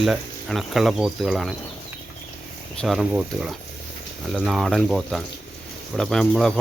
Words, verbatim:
നല്ല ഇണക്കുള്ള പോത്തുകളാണ്, ഉഷാറൻ പോത്തുകളാണ്, നല്ല നാടൻ പോത്താണ്. ഇവിടെ ഇപ്പോൾ നമ്മളെ